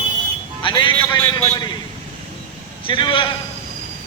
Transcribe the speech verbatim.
అనేకమైనటువంటి చిరు